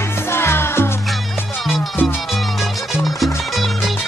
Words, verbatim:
(no speech)